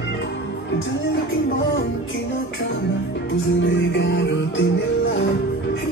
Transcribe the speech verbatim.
Dale lo que invochi no trama, pues le garo tiene la